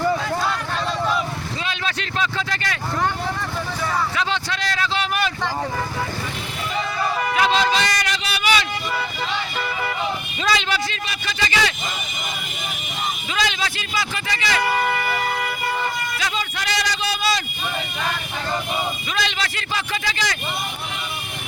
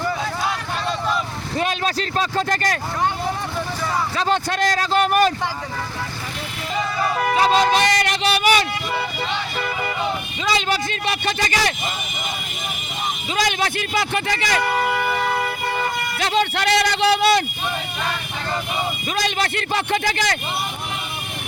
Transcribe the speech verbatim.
গোয়ালবাসীর পক্ষ থেকে জাফর স্যারের আগমন, জাফর ভাইয়ের আগমন, দুরাইলবাসীর পক্ষ থেকে দুরাইলবাসীর পক্ষ থেকে জাফর স্যারের আগমন, দুরাইলবাসীর পক্ষ থেকে